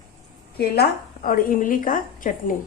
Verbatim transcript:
केला और इमली का चटनी।